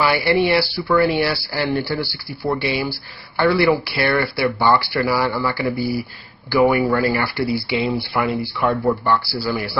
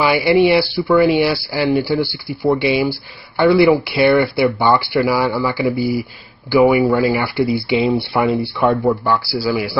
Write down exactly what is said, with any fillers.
My N E S, Super N E S, and Nintendo sixty-four games, I really don't care if they're boxed or not. I'm not going to be going running after these games, finding these cardboard boxes. I mean, it's not